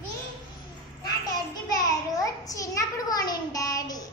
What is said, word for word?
నా teddy bear చిన్నప్పుడు కొనింది daddy.